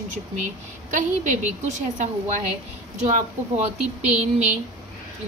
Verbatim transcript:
relationship में कहीं पे भी कुछ ऐसा हुआ है जो आपको बहुत ही पेन में